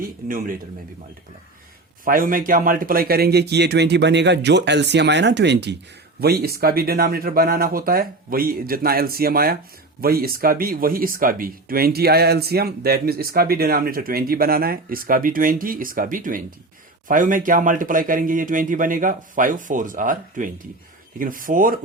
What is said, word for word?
Numerator में भी multiply. Five में क्या मल्टीप्लाई करेंगे कि ये ट्वेंटी बनेगा, जो एलसीएम आया ना ट्वेंटी, वही इसका भी डिनोमिनेटर बनाना होता है, वही जितना एलसीएम आया वही इसका भी, वही इसका भी ट्वेंटी आया एलसीएम, दैट मीन्स इसका भी डिनोमिनेटर ट्वेंटी बनाना है, इसका भी ट्वेंटी, इसका भी ट्वेंटी। फाइव में क्या मल्टीप्लाई करेंगे, ये ट्वेंटी बनेगा, फाइव फोर्स आर ट्वेंटी, लेकिन फोर